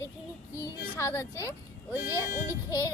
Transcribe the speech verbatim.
দেখি কি স্বাদ আছে। ওই যে উনি খেয়ে